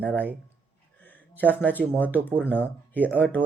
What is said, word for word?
आहे. शासनाची महत्त्वपूर्ण ही अट